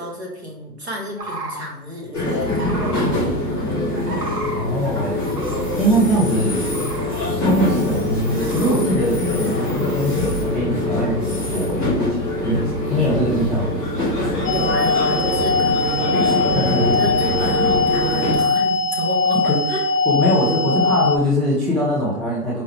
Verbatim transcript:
都是平算是平常日。哦，那这样子，如果这个跟可爱左右，你有这个印象吗？有啊有啊，就是可能就日本好台湾都很多。我没有，我是我是怕说就是去到那种表演太多。